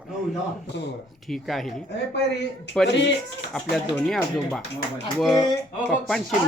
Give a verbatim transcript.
ठीक आहे. परी आपल्या दोन्ही आजोबा व पप्पांची